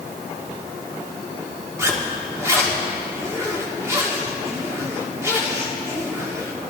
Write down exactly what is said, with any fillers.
(no speech)